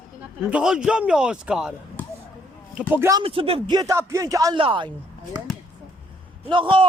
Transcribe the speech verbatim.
No to chodź do mnie, Oskar. To pogramy sobie w G T A pięć online. No chodź.